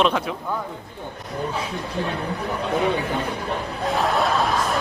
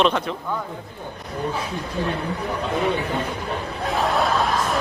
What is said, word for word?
하죠.